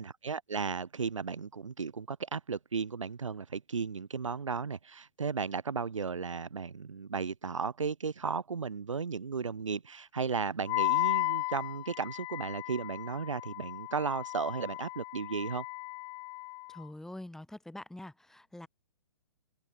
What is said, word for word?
Hỏi á là khi mà bạn cũng, kiểu, cũng có cái áp lực riêng của bản thân là phải kiêng những cái món đó nè, thế bạn đã có bao giờ là bạn bày tỏ cái cái khó của mình với những người đồng nghiệp? Hay là bạn nghĩ trong cái cảm xúc của bạn là khi mà bạn nói ra thì bạn có lo sợ hay là bạn áp lực điều gì hông? Trời ơi, nói thật với bạn nha, là